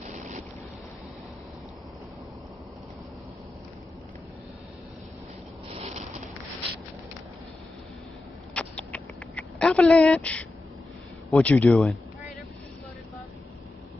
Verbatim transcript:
Avalanche! What you doing? Alright, everything's loaded, bud.